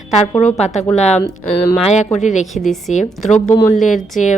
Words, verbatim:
তারপরেও পাতাগুলা মায়া করে রেখে দিছি। দ্রব্যমূল্যের যে